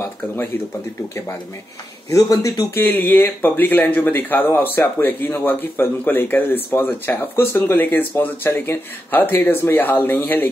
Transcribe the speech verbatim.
बात करूंगा हीरोपंती टू के बारे में। हीरोपंती टू के लिए पब्लिक लाइन जो मैं दिखा रहा हूँ उससे आपको यकीन होगा कि फिल्म को लेकर रिस्पांस अच्छा है। ऑफकोर्स फिल्म को लेकर रिस्पांस अच्छा, लेकिन हर थिएटर्स में यह हाल नहीं है।